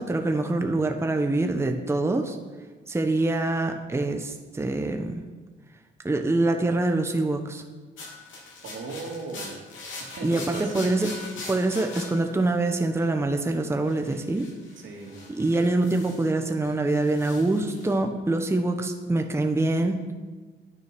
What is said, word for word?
Creo que el mejor lugar para vivir de todos sería este la tierra de los Ewoks. Oh. Y aparte podrías, podrías esconderte una vez y entre la maleza y los árboles de así. Sí. Y al mismo tiempo pudieras tener una vida bien a gusto. Los Ewoks me caen bien.